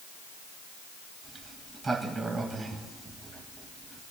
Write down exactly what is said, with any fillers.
Pocket door opening.